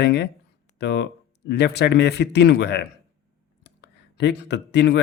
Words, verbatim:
करेंगे तो left side में फिर तीन गो है, ठीक, तो तीन गो